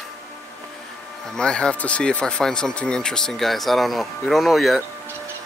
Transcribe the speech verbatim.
I might have to see if I find something interesting, guys. I don't know. We don't know yet.